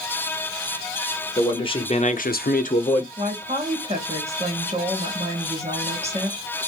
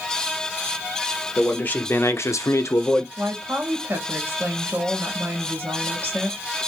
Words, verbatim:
No wonder she's been anxious for me to avoid. Why, Polly Pepper, exclaimed Joel, not minding his own upset.